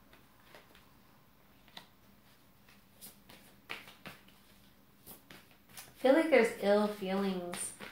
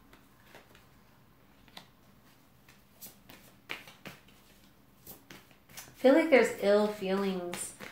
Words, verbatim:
I feel like there's ill feelings